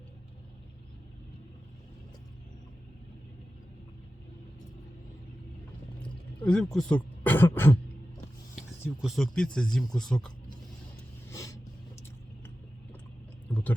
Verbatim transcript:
З'їв кусок. З'їв кусок піци, з'їв кусок